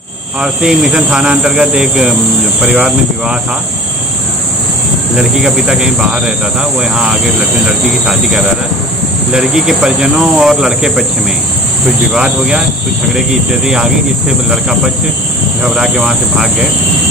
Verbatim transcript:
RC mission थाना अंतर्गत एक परिवार में विवाह था। लड़की का पिता कहीं बाहर रहता था, वो यहाँ आगे लड़की की शादी कर रहा था। लड़की के परिजनों और लड़के पक्ष में कुछ विवाद हो गया, कुछ झगड़े की स्थिति आ गई, जिससे लड़का पक्ष घबरा के वहाँ से भाग गए।